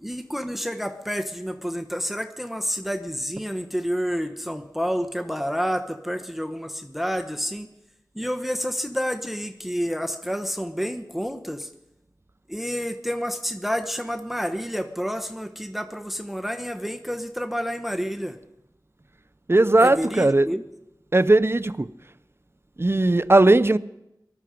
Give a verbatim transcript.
E quando eu chegar perto de me aposentar, será que tem uma cidadezinha no interior de São Paulo que é barata, perto de alguma cidade assim? E eu vi essa cidade aí, que as casas são bem em contas. E tem uma cidade chamada Marília, próxima, que dá pra você morar em Avencas e trabalhar em Marília. É Exato, cara. verídico isso? É verídico. E além de